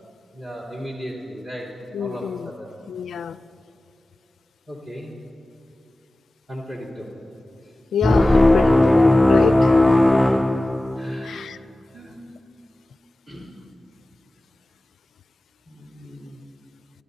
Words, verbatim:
Yeah, immediately, right? All of a sudden. Mm-hmm. Yeah. Okay, unpredictable. Yeah, unpredictable, right?